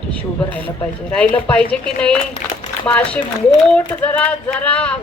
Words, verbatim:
Tissue उभं राहिलं पाहिजे राहिलं पाहिजे की नाही. मग असे मोठ जरा जरा